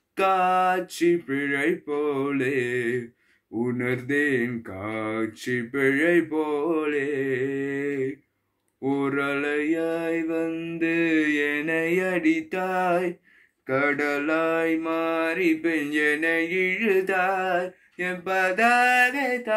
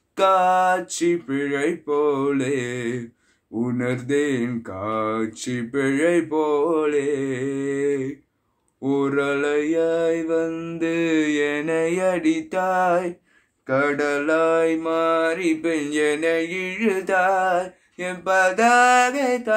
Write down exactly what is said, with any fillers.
காட்சி பிழை போலே உணர்ந்தேன் காட்சி பிழை போலே உரலையாய் வந்து என்னை அடித்தாய் கடலாய் மாறி பெஞ்சனை இழுதாய் என் பதாகை